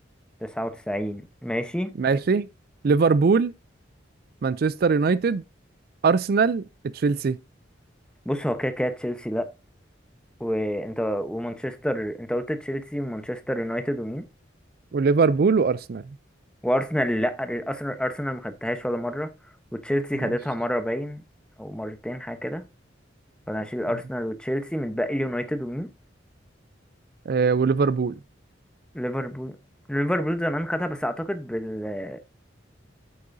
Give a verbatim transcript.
تسعة وتسعين ماشي. ماشي. ليفربول، مانشستر يونايتد، ارسنال، تشيلسي. بص هو كده كده تشيلسي لا. وانت ومانشستر، انت قلت تشيلسي ومانشستر يونايتد ومين؟ وليفربول وارسنال. وارسنال لا، ارسنال ارسنال ما خدتهاش ولا مره. وتشيلسي خدتها ماشي. مره باين، او مرتين حاجه كده. فانا هشيل ارسنال وتشيلسي، متبقي اليونايتد ومين؟ آه وليفربول. ليفربول. ليفربول زمان خدها بس اعتقد بال